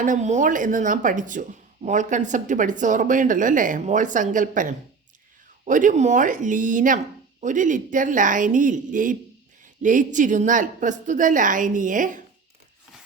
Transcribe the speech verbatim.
ആണ് മോൾ എന്ന് നാം പഠിച്ചു. മോൾ കൺസെപ്റ്റ് പഠിച്ച ഓർമ്മയുണ്ടല്ലോ അല്ലേ? മോൾ സങ്കല്പനം. ഒരു മോൾ ലീനം ഒരു ലിറ്റർ ലായനിയിൽ ലയി ലയിച്ചിരുന്നാൽ പ്രസ്തുത ലായനിയെ